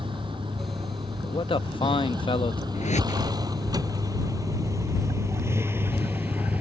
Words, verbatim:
What a fine fellow to be.